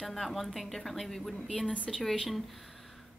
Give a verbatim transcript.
done that one thing differently, we wouldn't be in this situation.